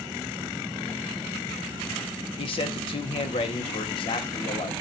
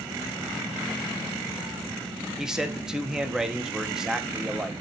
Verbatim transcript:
He said the two handwritings were exactly alike.